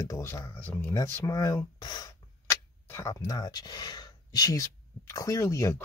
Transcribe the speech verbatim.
at those eyes. I mean, that smile, pff, top notch. She's clearly a